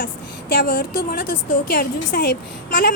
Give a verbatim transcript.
त्यावर तो म्हणत असतो की अर्जुन साहेब, मला